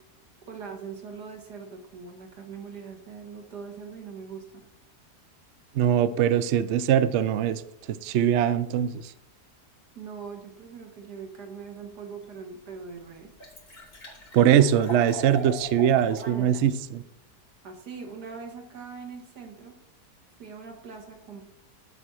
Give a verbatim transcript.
O la hacen solo de cerdo, como la carne molida de cerdo, todo de cerdo y no me gusta. No, pero si es de cerdo, no es, es chiviada entonces. No, yo prefiero que lleve carne esa en polvo, pero, pero de res. Por eso, la de cerdo es chiviada, eso no existe. Así, una vez acá en el centro, fui a una plaza con